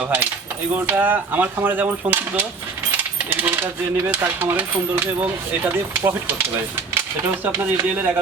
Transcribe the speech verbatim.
ভাই এই গরুটা আমার খামারে যেমন সৌন্দর্য, এই গরুটা যে নেবে তার খামারের সৌন্দর্য এবং এটা দিয়ে প্রফিট করতে পারে। এটা হচ্ছে আপনার ইডিএল এর